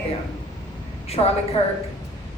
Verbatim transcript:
Yeah. Charlie Kirk,